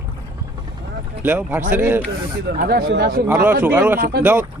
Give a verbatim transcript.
দাও ভার্সেরে আরো আসুক আরো আসুক দাও